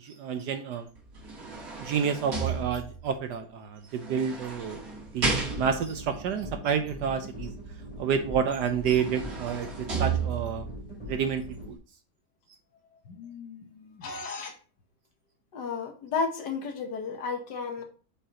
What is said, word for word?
G- uh, gen, uh, genius of uh, of it all. Uh, they built uh, these massive structure and supplied it to our cities uh, with water, and they did uh, it with such uh, rudimentary tools. Uh, that's incredible. I can